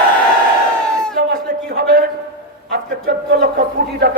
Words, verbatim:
ইসলাম আসলে কি হবে? আজকে চোদ্দ লক্ষ কোটি টাকা